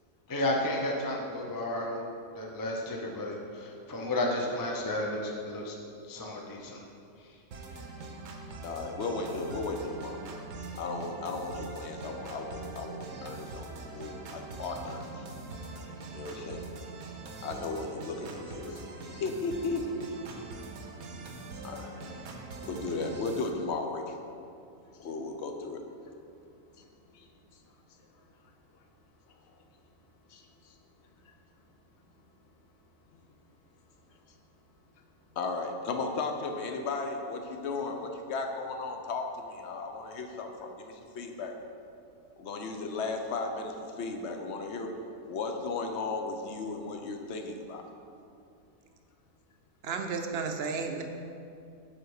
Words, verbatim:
Yeah, I can't get time to go by that last ticker, but it, from what I just glanced at, it looks it looks somewhat decent. All right, we'll wait. We'll wait for the market. I don't. I don't make plans. I won't. I won't. I won't make earnings on like partners. You know what I'm saying? I know what you're looking for this. All right, we'll do that. We'll do it tomorrow, Ricky. We'll we'll go through it. All right, come on, talk to me. Anybody, what you doing? What you got going on? Talk to me. I want to hear something from you. Give me some feedback. We're going to use the last five minutes for feedback. We want to hear what's going on with you and what you're thinking about. I'm just going to say